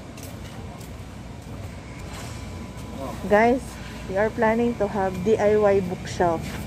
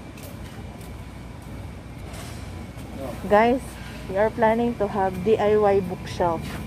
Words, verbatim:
Guys, we are planning to have D I Y bookshelf.